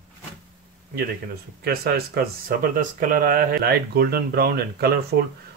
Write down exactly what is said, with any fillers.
ये देखिए दोस्तों कैसा इसका जबरदस्त कलर आया है, light golden brown and colourful.